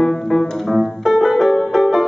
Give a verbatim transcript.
(no speech)